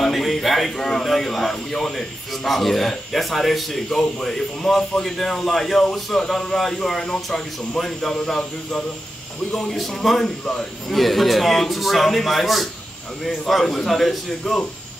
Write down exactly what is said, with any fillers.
nigga background, nigga, like, we on that, you feel me? Yeah. That. That's how that shit go, but if a motherfucker down like, yo, what's up, da da da, you already know I'm trying to get some money, da da da, da da, we gonna get some money, like, yeah, put yeah. you on to something nice. First. I mean, like, that's how that shit go.